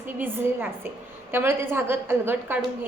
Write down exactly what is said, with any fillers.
विझलेलं असेल, त्यामुळे ते झाकण अलगट काढून घ्यायचं.